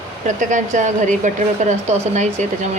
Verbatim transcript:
प्रत्येकाच्या घरी butter paper असतो असं नाहीच आहे, त्याच्यामुळे